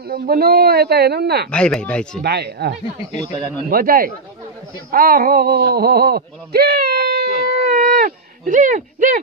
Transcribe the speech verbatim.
बोलो यता हेरौँ न भाइ भाइ भाइ चाहिँ भाइ बजाइ आ हो हो हो